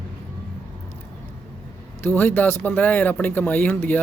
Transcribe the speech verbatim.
ਤੂੰ ਹੀ ਦਸ ਪੰਦਰਾਂ ਹਜ਼ਾਰ ਆਪਣੀ ਕਮਾਈ ਹੁੰਦੀ ਆ